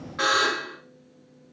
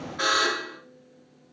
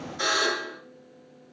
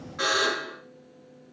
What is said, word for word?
(no speech)